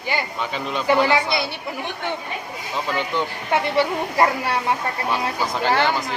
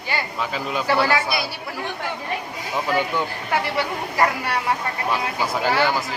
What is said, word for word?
Ya. Makan dulu apa sebenarnya ini penutup. Oh, penutup. Tapi belum karena masakannya masih masakannya masih